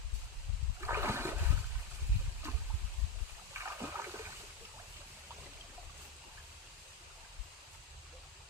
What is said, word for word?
(no speech)